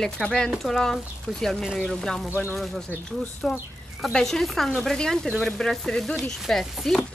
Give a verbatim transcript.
leccapentola, così almeno io lo chiamo, poi non lo so se è giusto. Vabbè, ce ne stanno praticamente, dovrebbero essere dodici pezzi.